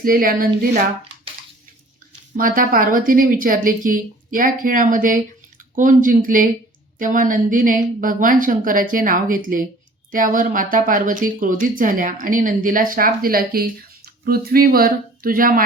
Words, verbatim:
असलेल्या नंदीला माता पार्वतीने विचारले की या खेळामध्ये कोण जिंकले? तेव्हा नंदीने भगवान शंकराचे नाव घेतले. त्यावर माता पार्वती क्रोधित झाल्या आणि नंदीला शाप दिला की पृथ्वीवर तुझ्या